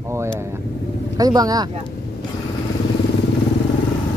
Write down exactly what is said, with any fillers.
Oh ya, ya. Kasih Bang ya. Ya.